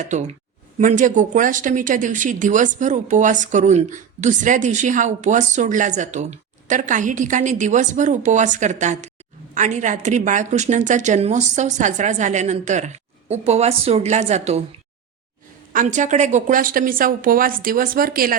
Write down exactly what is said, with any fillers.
जातो. म्हणजे गोकुळाष्टमीच्या दिवशी दिवसभर उपवास करून दुसऱ्या दिवशी हा उपवास सोडला जातो. तर काही ठिकाणी दिवसभर उपवास करतात आणि रात्री बाळकृष्णांचा जन्मोत्सव साजरा झाल्यानंतर उपवास सोडला जातो. आमच्याकडे गोकुळाष्टमीचा उपवास दिवसभर केला